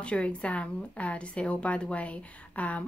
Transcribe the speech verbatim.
after your exam uh, to say, oh, by the way, um,